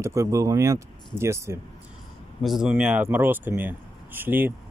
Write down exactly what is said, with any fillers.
Такой был момент в детстве. Мы с двумя отморозками шли